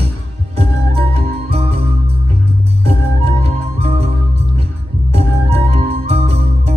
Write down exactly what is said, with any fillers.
(no speech)